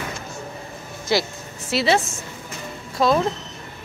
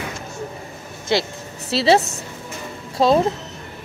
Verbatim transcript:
Jake, see this code?